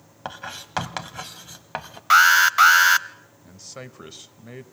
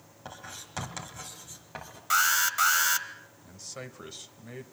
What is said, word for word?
And Cypress made